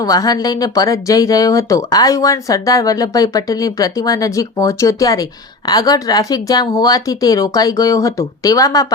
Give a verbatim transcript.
વાહન લઈને પરત જઈ રહ્યો હતો। આ યુવાન સરદાર વલ્લભભાઈ પટેલની પ્રતિમા નજીક પહોંચ્યો ત્યારે આગળ ટ્રાફિક જામ હોવાથી તે રોકાઈ ગયો હતો। તેવામાં